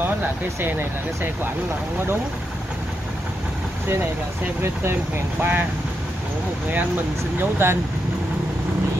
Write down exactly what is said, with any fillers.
Đó là cái xe này là cái xe của ảnh là không có đúng. Xe này là xe vê tê một nghìn ba trăm của một người anh mình xin giấu tên.